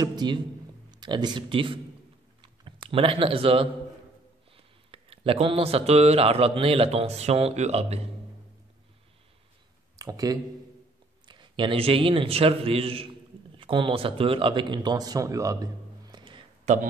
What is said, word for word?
descriptif. ما نحن إذا لكوندنساتور عرضناه لتنسيون او اب، اوكي، يعني جايين نشرج الكوندنساتور avec une tension او اب. طب